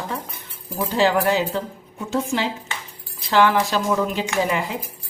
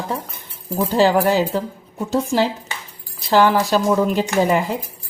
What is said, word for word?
आता गुठया बघा एकदम कुठंच नाहीत, छान अशा मोडून घेतलेल्या आहेत.